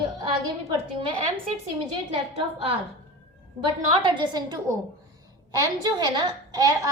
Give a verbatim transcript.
आगे भी पढ़ती हूँ मैं। M sits immediate left of are but not adjacent two O. M जो है ना